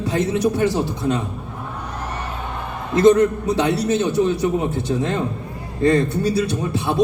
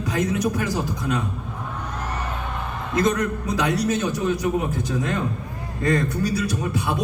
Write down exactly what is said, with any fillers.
바이든은 쪽팔려서 어떡하나, 이거를 뭐 날리면 어쩌고 저쩌고 막 그랬잖아요. 예, 국민들을 정말 바보